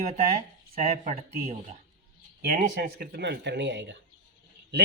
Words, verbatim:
होता है सह पढ़ती होगा, यानी संस्कृत में अंतर नहीं आएगा।